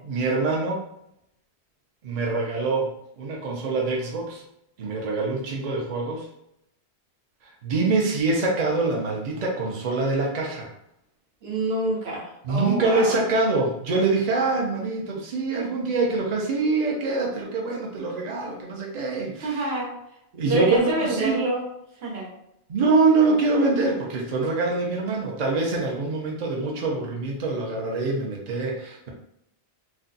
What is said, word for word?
Mi hermano me regaló una consola de Xbox y me regaló un chingo de juegos. Dime si he sacado la maldita consola de la caja. Nunca. Oh, Nunca la he wow. sacado. Yo le dije, ah, hermanito, sí, algún día hay que lo dejar. Sí, quédatelo, qué bueno, te lo regalo, que no sé qué. Y yo, Deberías de bueno, pues sí. venderlo. No, no lo quiero vender porque fue el regalo de mi hermano. Tal vez en algún momento de mucho aburrimiento lo agarraré y me meteré,